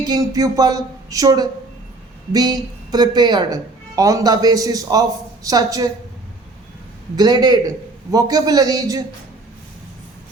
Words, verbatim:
Thinking pupil should be prepared on the basis of such graded vocabularies